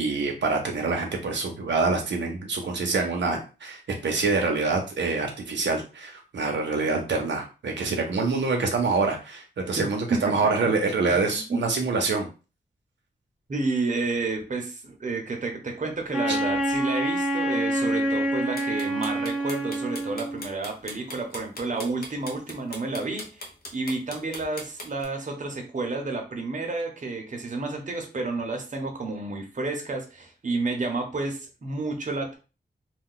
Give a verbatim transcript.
y para tener a la gente pues subyugada, las tienen su conciencia en una especie de realidad eh, artificial, una realidad alterna, de que sería como el mundo en el que estamos ahora. Entonces el mundo en el que estamos ahora en reali- en realidad es una simulación. Y eh, pues eh, que te, te cuento que la verdad sí la he visto, eh, sobre todo pues la que más recuerdo, sobre todo la primera película, por ejemplo la última, última no me la vi, y vi también las, las otras secuelas de la primera que, que sí son más antiguas, pero no las tengo como muy frescas, y me llama pues mucho la